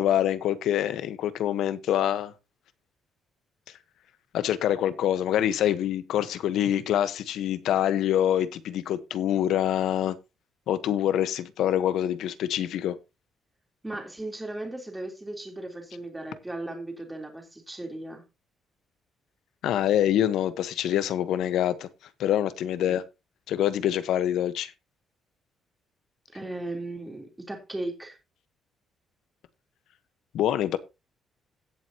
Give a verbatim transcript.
provare in qualche, in qualche momento a, a cercare qualcosa. Magari sai i corsi quelli classici di taglio, i tipi di cottura, o tu vorresti fare qualcosa di più specifico? Ma sinceramente se dovessi decidere forse mi darei più all'ambito della pasticceria. Ah, eh, io no, pasticceria sono proprio negato, però è un'ottima idea. Cioè, cosa ti piace fare di dolci? Ehm, i cupcake. Buoni,